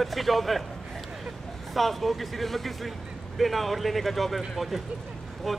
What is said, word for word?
अच्छी जॉब है, सास बहू की सीरियल में किस देना और लेने का जॉब है। बहुत